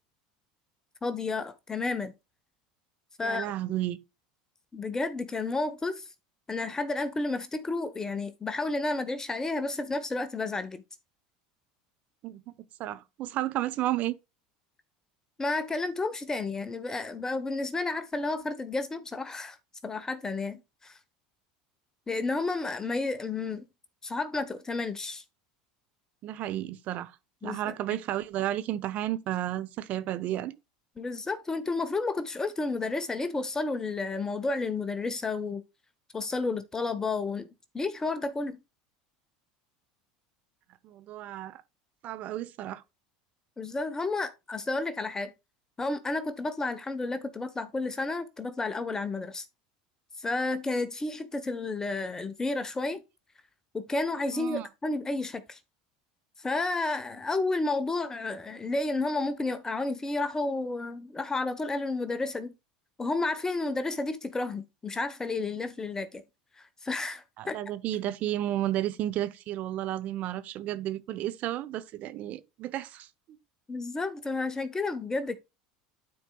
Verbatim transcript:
فاضية تماما. يا لهوي. فبجد كان موقف انا لحد الان كل ما افتكره يعني بحاول ان انا ما ادعيش عليها، بس في نفس الوقت بزعل جدا. الصراحة واصحابك عملتي معاهم ايه؟ ما كلمتهمش تاني يعني، بقى- بقوا بالنسبة لي عارفة اللي هو فرد جزمة بصراحة صراحة يعني. لان هما ما, ما ي... م- صحاب ما تؤتمنش. ده حقيقي الصراحة، لا بالظبط. حركة بايخة قوي يضيع عليكي امتحان فالسخافة دي يعني. بالظبط، وانتوا المفروض ما كنتش قلتوا للمدرسة، ليه توصلوا الموضوع للمدرسة وتوصلوا للطلبة و... ليه الحوار ده كله؟ موضوع صعب قوي الصراحة. بالظبط. هما اصل اقول لك على حاجة، هم انا كنت بطلع الحمد لله، كنت بطلع كل سنة، كنت بطلع الاول على المدرسة. فكانت في حتة ال- الغيرة شوية، وكانوا عايزين مم. يوقعوني بأي شكل. فأول موضوع لقي إن هما ممكن يوقعوني فيه، راحوا راحوا على طول قالوا للمدرسة دي، وهم عارفين إن المدرسة دي بتكرهني، مش عارفة ليه، لله في لله كده. ف... لا ده في ده في مدرسين كده كتير والله العظيم، ما اعرفش بجد بيكون ايه السبب، بس يعني بتحصل. بالظبط، عشان كده بجد